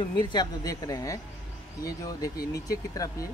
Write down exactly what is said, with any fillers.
मिर्च आप जो देख रहे हैं, ये जो देखिए नीचे की तरफ ये